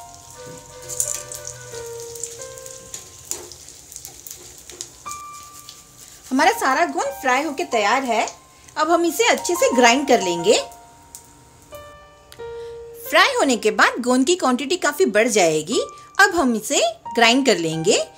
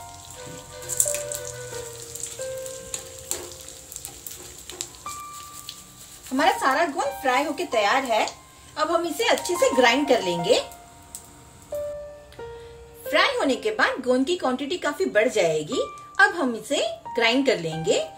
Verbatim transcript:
हमारा सारा गोंद फ्राई होके तैयार है। अब हम इसे अच्छे से ग्राइंड कर लेंगे। फ्राई होने के बाद गोंद की क्वांटिटी काफी बढ़ जाएगी। अब हम इसे ग्राइंड कर लेंगे।